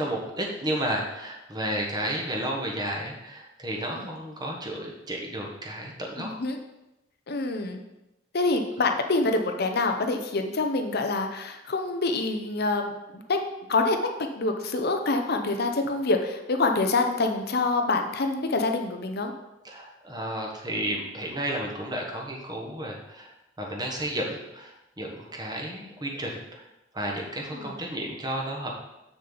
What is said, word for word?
cho một ít, nhưng mà về cái về lâu về dài á, thì nó không có chữa trị được cái tận Ừm gốc. hứm. Ừm. Thế thì bạn đã tìm ra được một cái nào có thể khiến cho mình, gọi là, không bị, ờ, tách có thể tách bạch được giữa cái khoảng thời gian cho công việc với khoảng thời gian dành cho bản thân với cả gia đình của mình không? Ờ, thì hiện nay là mình cũng đã có nghiên cứu về và mình đang xây dựng những cái quy trình và những cái phân công Ừm. trách nhiệm cho nó hợp